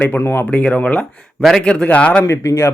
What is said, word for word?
பண்ணுவோம் அப்படிங்கிறவங்கெல்லாம் விதைக்கிறதுக்கு ஆரம்பிப்பீங்க